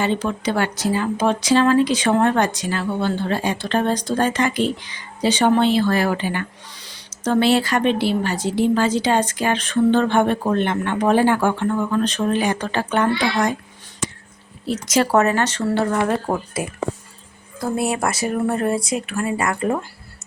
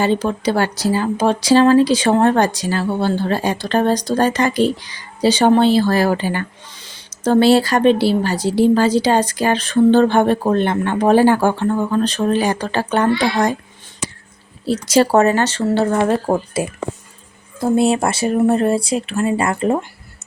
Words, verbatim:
শাড়ি পরতে পারছি না পারছি না মানে কি সময় পাচ্ছি না গো বন্ধুরা, এতটা ব্যস্ততায় থাকি যে সময়ই হয়ে ওঠে না। তো মেয়ে খাবে ডিম ভাজি, ডিম ভাজিটা আজকে আর সুন্দরভাবে করলাম না। বলে না কখনো কখনো শরীর এতটা ক্লান্ত হয়, ইচ্ছে করে না সুন্দরভাবে করতে। তো মেয়ে পাশের রুমে রয়েছে, একটুখানি ডাকলো,